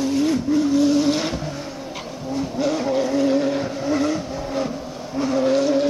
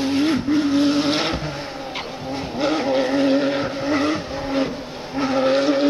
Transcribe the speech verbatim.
(no speech)